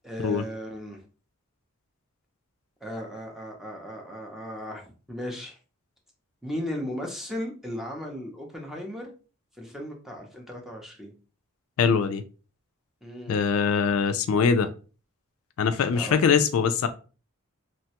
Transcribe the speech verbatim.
قول. آم، آه آه آه آه آه آه آه. ماشي. مين الممثل اللي عمل اوبنهايمر في الفيلم بتاع ألفين وتلاتة وعشرين؟ حلوة دي. امم آه اسمه ايه ده؟ انا فا... مش فاكر تعرفه؟ اسمه بس.